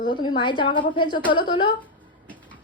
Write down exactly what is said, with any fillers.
তুমি মায়ের জামা কাপড় ফেলছো, তোলো তোলো।